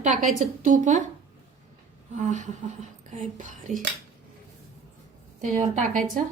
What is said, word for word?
टाकायचं तूप. हा हा हा हा काय भारी. त्याच्यावर टाकायचं